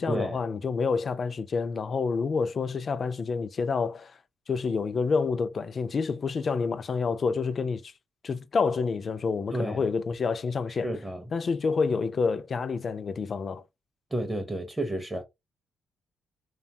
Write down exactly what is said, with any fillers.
这样的对，话你就没有下班时间。然后如果说是下班时间你接到就是有一个任务的短信，即使不是叫你马上要做，就是跟你就是告知你一声说我们可能会有一对，个东西要新上线，是的，但是就会有一个压力在那个地方了。对对对，确实是。